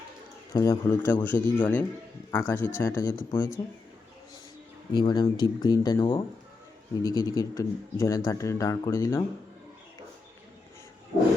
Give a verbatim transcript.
তাহলে হলুদটা ঘষে দিই জলে, আকাশের ছায়াটা যাতে পড়েছে। এবারে আমি ডিপ গ্রিনটা নেবো, এদিকে এদিকে একটু জলের ধারটা ডার্ক করে দিলাম।